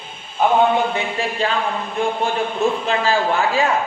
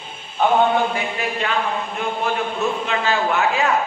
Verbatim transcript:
अब हम लोग देखते हैं क्या हम जो को जो प्रूफ करना है वो आ गया।